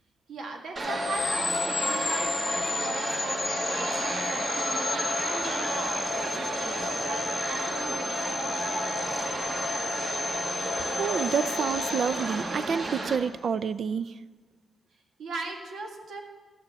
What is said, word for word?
Yeah, that's a hard question. Sometimes I worry about replacing human opportunities like handwritten notes. Oh, that sounds lovely. I can picture it already. Yeah, it just